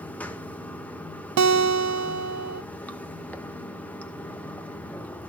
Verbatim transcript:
(no speech)